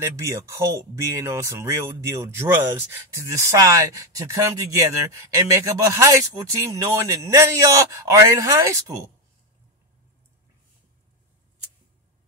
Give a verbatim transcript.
to be a cult being on some real deal drugs to decide to come together and make up a high school team knowing that none of y'all are in high school.